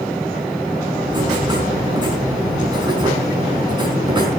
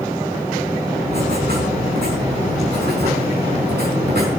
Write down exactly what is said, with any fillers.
(no speech)